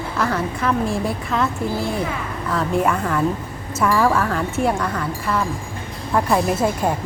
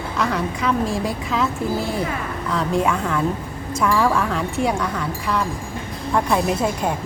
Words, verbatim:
อาหารค่ำมีไหมคะที่นี่มีอาหารเช้าอาหารเที่ยงอาหารค่ำถ้าใครไม่ใช่แขก